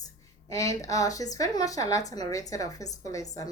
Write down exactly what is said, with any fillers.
And uh, she's very much alert and oriented on physical exam.